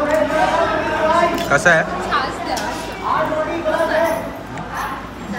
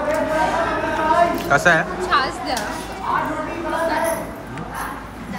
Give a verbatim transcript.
कसं आहे?